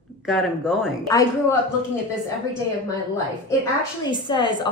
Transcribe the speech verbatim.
got him going. I grew up looking at this every day of my life. It actually says